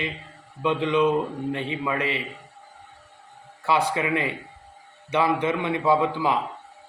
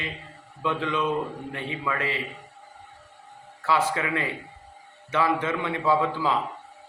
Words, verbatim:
બદલો નહીં મળે. ખાસ કરીને દાન ધર્મની બાબતમાં